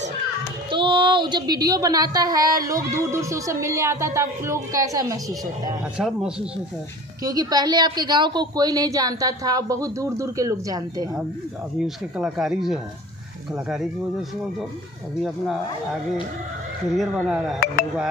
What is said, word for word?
तो जब वीडियो बनाता है, लोग दूर दूर से उसे मिलने आता है, तो आप लोग कैसा महसूस होता है? अच्छा महसूस होता है, क्योंकि पहले आपके गांव को कोई नहीं जानता था, बहुत दूर दूर के लोग जानते हैं। अब अभी उसके कलाकारी जो है, कलाकारी की वजह से वो तो अभी अपना आगे करियर बना रहा है। लोग